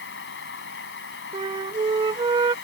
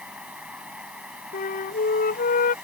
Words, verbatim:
(no speech)